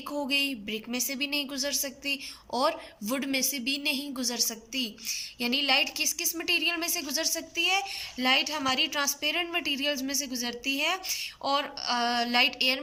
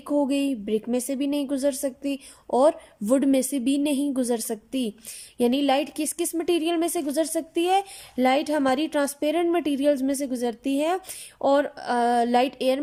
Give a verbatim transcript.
हो गई, ब्रिक में से भी नहीं गुजर सकती और वुड में से भी नहीं गुजर सकती। यानी लाइट किस किस मटेरियल में से गुजर सकती है? लाइट हमारी ट्रांसपेरेंट मटेरियल्स में से गुजरती है और लाइट एयर